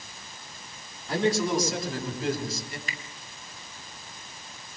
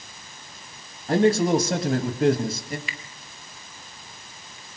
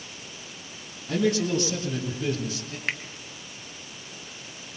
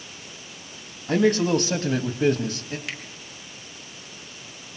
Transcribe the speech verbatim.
I mix a little sentiment with business. It,